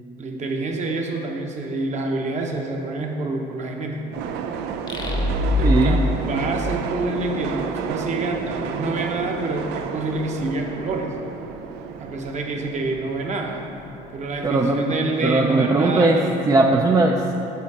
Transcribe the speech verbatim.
La inteligencia y eso también se, y las habilidades se desarrollan por, por la genética. Y va a ser posible que la persona ciega no vea nada, pero es posible que sí vea colores, a pesar de que dice que no ve nada. Pero la definición del... Pero lo que me pregunto es, si la persona